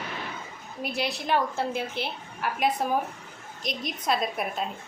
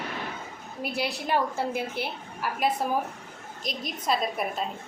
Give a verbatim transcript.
मी जयशिला उत्तम देवके आपल्यासमोर एक गीत सादर करत आहे.